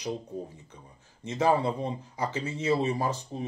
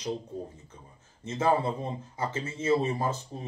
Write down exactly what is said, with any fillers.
Шелковникова. Недавно вон окаменелую морскую